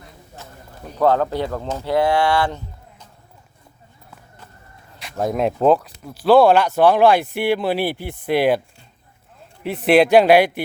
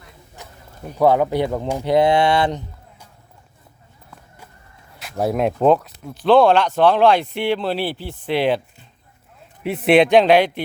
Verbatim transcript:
คุณพ่อเราไปเห็ดบักม่วงแผ่นใบแม่ปกโลละสองร้อยสี่มื้อนี้พิเศษพิเศษจังได๋ติ